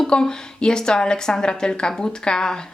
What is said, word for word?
Jest to Aleksandra Tylka-Budka,